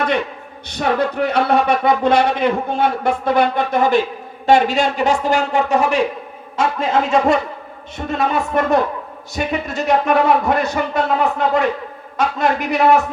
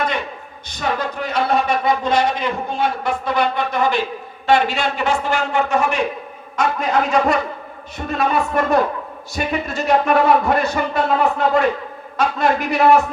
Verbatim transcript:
সর্বত্রই আল্লাহ পাক রব্বুল আলামিনের হুকুম বাস্তবায়ন করতে হবে, তার বিধানকে বাস্তবায়ন করতে হবে। আপনি আমি যখন শুধু নামাজ পড়ব, সেক্ষেত্রে যদি আপনার আমার ঘরের সন্তান নামাজ না পড়ে, আপনার বিবি নামাজ